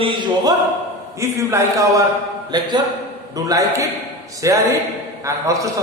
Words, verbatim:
is over. If you like our lecture, do like it, share it, and also subscribe.